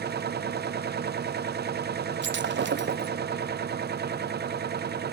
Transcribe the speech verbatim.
(no speech)